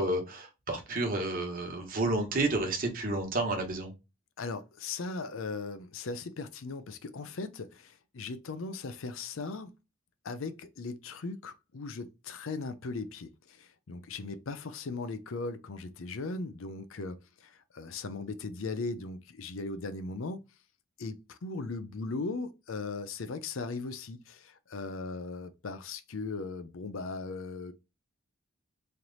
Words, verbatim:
heu, par pure, heu, volonté de rester plus longtemps à la maison? Alors ça, hem, c'est assez pertinent parce qu'en fait, j'ai tendance à faire ça avec les trucs où je traîne un peu les pieds. Donc j'aimais pas forcément l'école quand j'étais jeune, donc heu heu, ça m'embêtait d'y aller, donc j'y allais au dernier moment et pour le boulot, heu, c'est vrai que ça arrive aussi, heu, parce que, heu, bon, bah, heu